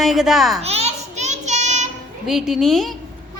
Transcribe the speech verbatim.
కదా వీటిని